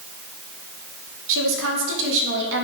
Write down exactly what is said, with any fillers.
She was constitutionally